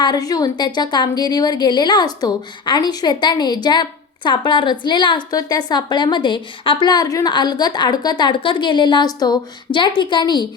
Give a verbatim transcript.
अर्जुन त्याच्या कामगिरीवर गेलेला असतो आणि श्वेताने ज्या सापळा रचलेला असतो त्या सापळ्यामध्ये आपला अर्जुन अलगत अडकत अडकत गेलेला असतो. ज्या ठिकाणी